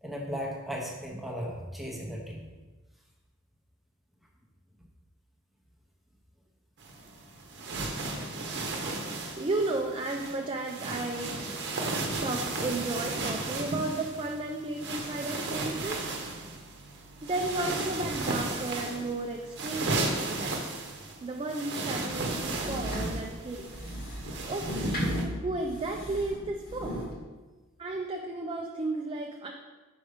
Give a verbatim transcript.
and a black ice cream or a cheese in the tea. You know, as much as I talk, enjoy talking about the fun and creative side of experiences, there is also that darker and more extreme side, the ones that make you pause and think, okay, who exactly is this for? I'm talking about things like